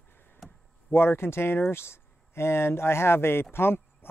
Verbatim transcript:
water containers, and I have a pump